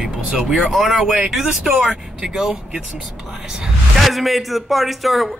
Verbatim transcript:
people. So we are on our way to the store to go get some supplies. Guys, we made it to the party store.